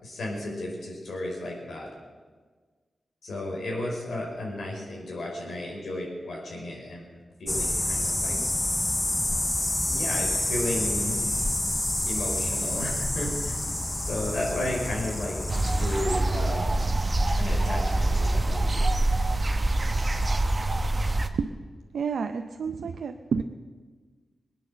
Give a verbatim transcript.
sensitive to stories like that. So it was a, a nice thing to watch, and I enjoyed watching it and feeling kind of like, yeah, feeling emotional. So that's why I kind of like grew uh, an attachment to the film. Yeah, it sounds like it